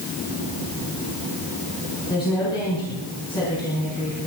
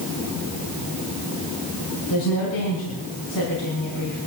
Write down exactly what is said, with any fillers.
There's no danger, said Virginia briefly.